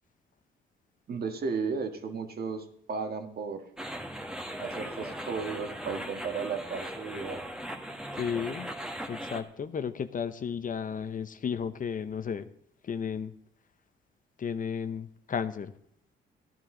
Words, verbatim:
De sí, de hecho muchos pagan por hacerse estudios para empezar a alargar su vida. Sí, exacto, pero ¿qué tal si ya es fijo que, no sé, tienen, tienen cáncer?